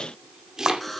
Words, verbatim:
(no speech)